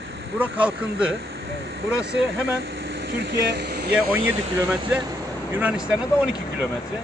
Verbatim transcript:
Bura kalkındı. Burası hemen Türkiye'ye on yedi kilometre, Yunanistan'a da on iki kilometre.